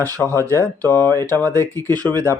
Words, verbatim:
সহজে। তো এটা আমাদের কি কি সুবিধা